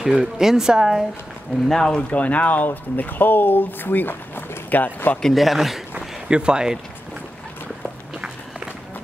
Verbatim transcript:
Shoot inside, and now we're going out in the cold, sweet. God fucking damn it. You're fired.